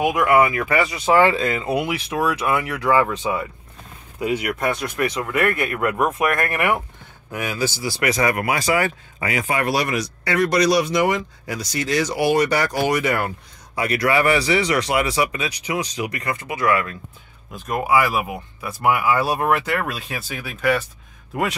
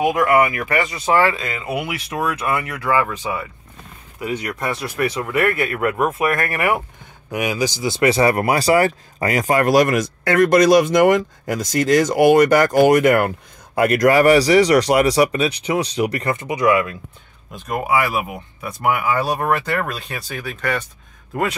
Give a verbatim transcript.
holder on your passenger side and only storage on your driver's side. That is your passenger space over there. You got your red road flare hanging out. And this is the space I have on my side. I am five eleven, as everybody loves knowing, and the seat is all the way back, all the way down. I could drive as is or slide this up an inch or two and still be comfortable driving. Let's go eye level. That's my eye level right there. Really can't see anything past the windshield.